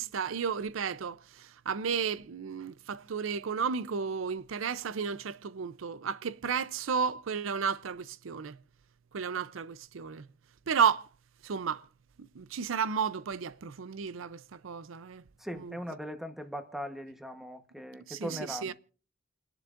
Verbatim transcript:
Io ripeto, a me il fattore economico interessa fino a un certo punto, a che prezzo quella è un'altra questione, quella è un'altra questione, però insomma ci sarà modo poi di approfondirla questa cosa, eh. Sì, è una delle tante battaglie, diciamo, che, che sì, torneranno. Sì, sì.